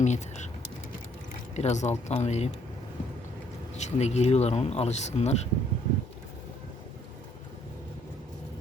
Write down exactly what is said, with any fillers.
Yeter. Biraz da alttan vereyim. İçinde giriyorlar, onun alışsınlar.